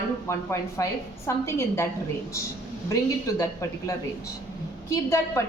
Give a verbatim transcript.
one point five, something in that range. Bring it to that particular range. Keep that particular